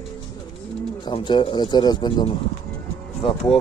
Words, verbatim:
Tam te, ale teraz będą dwa połowy.